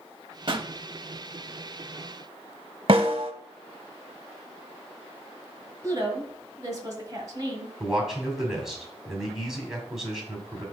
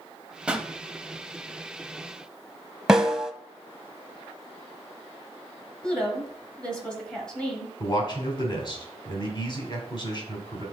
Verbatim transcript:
Pluto, this was the cat's name. The watching of the nest and the easy acquisition of